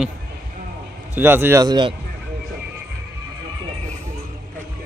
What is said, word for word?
สุดยอดสุดยอดสุดยอด